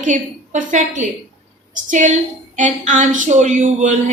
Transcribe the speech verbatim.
perfectly still, and I'm sure you will